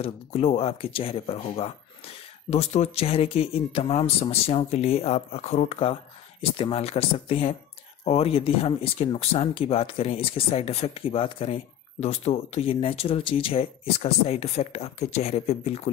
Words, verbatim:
Glow आपके चेहरे पर होगा। दोस्तों, चेहरे की इन तमाम समस्याओं के लिए आप अखरोट का इस्तेमाल कर सकते हैं। और यदि हम इसके नुकसान की बात करें, इसके साइड इफ़ेक्ट की बात करें दोस्तों, तो ये नेचुरल चीज़ है, इसका साइड इफ़ेक्ट आपके चेहरे पे बिल्कुल